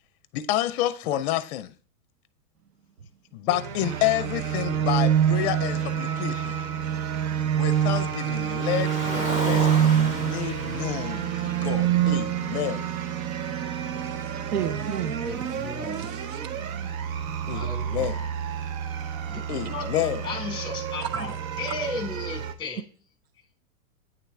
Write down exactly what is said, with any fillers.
Be anxious for nothing, but in everything by prayer and supplication, with thanksgiving, let your requests be made known to God. Amen. Amen. Amen. Amen. Anxious about anything.